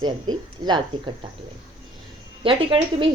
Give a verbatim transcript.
ते अगदी लाल तिखट टाकलं. या ठिकाणी तुम्ही